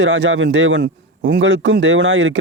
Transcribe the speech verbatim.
ராஜாவின் தேவன் உங்களுக்கும் தேவனாய் இருக்கிறார்.